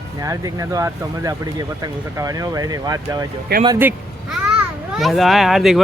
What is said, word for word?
ને હાર્દિક ને તો આજ તો મજા પડી ગઈ પતંગ ચકાવવાની. હો ભાઈ ની વાત જવા દો. કેમ હાર્દિક? હા હાર્દિક